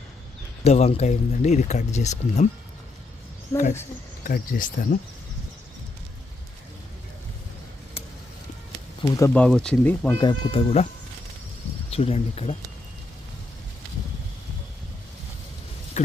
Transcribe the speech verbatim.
పెద్ద వంకాయ ఉందండి, ఇది కట్ చేసుకుందాం. కట్ కట్ చేస్తాను. పూత బాగా వచ్చింది, వంకాయ పూత కూడా చూడండి. ఇక్కడ